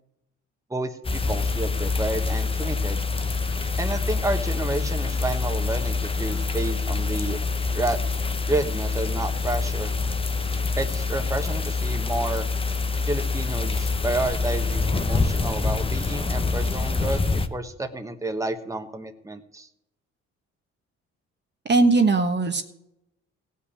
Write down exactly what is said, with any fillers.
Both people feel prepared and committed. And I think our generation is finally learning to choose based on the ra- readiness and not pressure. It's refreshing to see more Filipinos prioritizing emotional well-being and personal growth before stepping into a lifelong commitments. And you know,